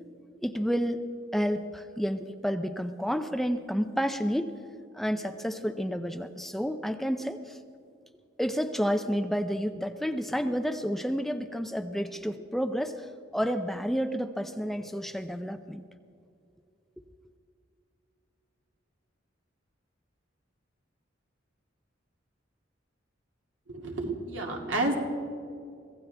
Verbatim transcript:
It will help young people become confident, compassionate, and successful individuals. So I can say it's a choice made by the youth that will decide whether social media becomes a bridge to progress or a barrier to the personal and social development. Yeah, as